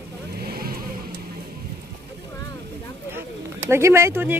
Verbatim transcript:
Lagi mai tu ni